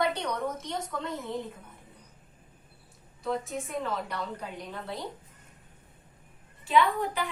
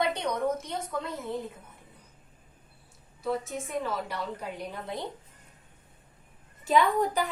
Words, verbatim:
पट्टी और होती है उसको मैं यहीं लिखवा रही हूँ, तो अच्छे से नोट डाउन कर लेना भाई। क्या होता है